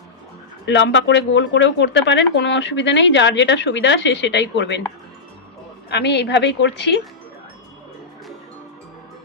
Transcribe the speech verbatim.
লম্বা করে গোল করেও করতে পারেন, কোনো অসুবিধা নেই, যার যেটা সুবিধা সে সেটাই করবেন। আমি এইভাবেই করছি।